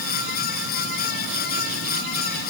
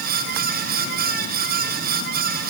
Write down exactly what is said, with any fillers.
(no speech)